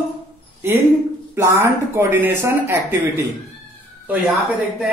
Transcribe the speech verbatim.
In plant coordination activity. तो यहां पे देखते हैं